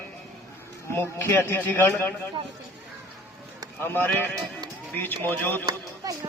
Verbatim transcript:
मुख्य अतिथिगण हमारे बीच मौजूद